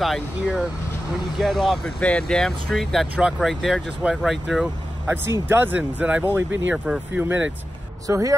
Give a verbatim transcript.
Sign here when you get off at Van Dam Street. That truck right there just went right through. I've seen dozens and I've only been here for a few minutes. So here